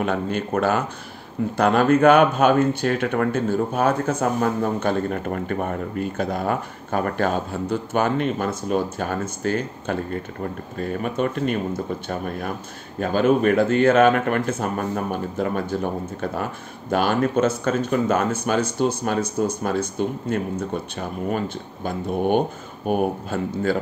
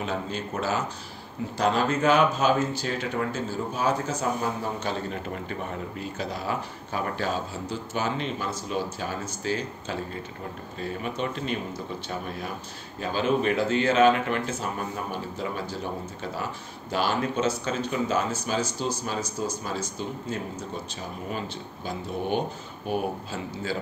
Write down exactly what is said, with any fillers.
అన్నీ కూడా తనవిగా భావించేటటువంటి నిరుపాధిక సంబంధం కలిగినటువంటి వాడివి కదా. కాబట్టి ఆ బంధుత్వాన్ని మనసులో ధ్యానిస్తే కలిగేటటువంటి ప్రేమతోటి నీ ముందుకు వచ్చామయ్యా. ఎవరు విడదీయరానటువంటి సంబంధం మన ఇద్దరి మధ్యలో ఉంది కదా, దాన్ని పురస్కరించుకొని దాన్ని స్మరిస్తూ స్మరిస్తూ స్మరిస్తూ నీ ముందుకు వచ్చాము అని బంధో ఓ బం నిర